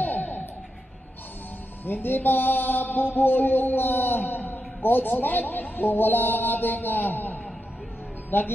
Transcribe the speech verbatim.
Hindi mabubuo yung uh, coach Mike kung wala ang ating uh,